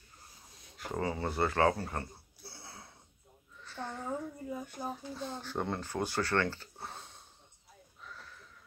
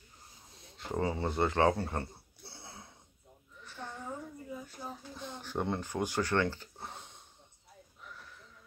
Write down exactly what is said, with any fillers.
So, ob man so schlafen kann. Warum wieder schlafen kann? So mit dem Fuß verschränkt.